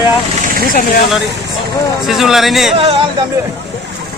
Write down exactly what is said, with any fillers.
Bisa nih ya. Si Zulari ini.